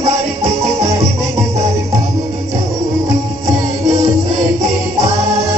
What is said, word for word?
(no speech)